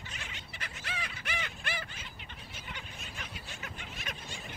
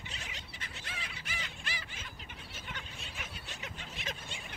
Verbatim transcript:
(no speech)